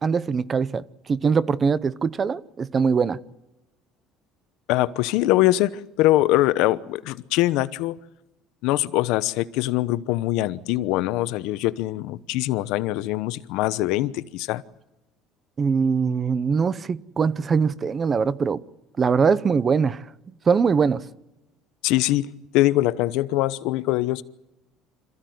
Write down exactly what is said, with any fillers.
Andas en mi cabeza. Si tienes la oportunidad, escúchala, está muy buena. Ah, pues sí, lo voy a hacer, pero eh, Chile y Nacho, no, s- o sea, sé que son un grupo muy antiguo, ¿no? O sea, ellos ya tienen muchísimos años haciendo música, más de veinte quizá. Y no sé cuántos años tengan, la verdad, pero la verdad es muy buena. Son muy buenos. Sí, sí, te digo, la canción que más ubico de ellos